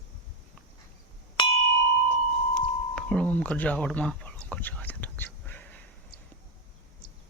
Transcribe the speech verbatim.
Follow કરજો આવડમાં follow કરજો.